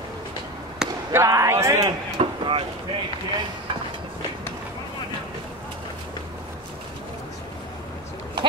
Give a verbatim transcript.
Right. Right. Okay, kid.